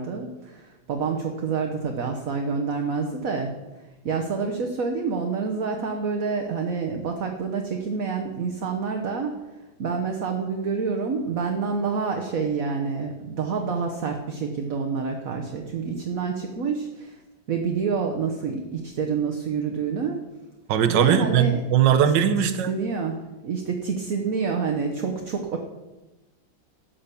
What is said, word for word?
Babam çok kızardı tabii, asla göndermezdi de. Ya sana bir şey söyleyeyim mi? Onların zaten böyle hani bataklığına çekilmeyen insanlar da, ben mesela bugün görüyorum, benden daha şey, yani daha daha sert bir şekilde onlara karşı. Çünkü içinden çıkmış ve biliyor nasıl, içlerin nasıl yürüdüğünü. Tabii tabii, Ve ben hani onlardan biriyim işte. tiksiniyor. İşte tiksiniyor, hani çok çok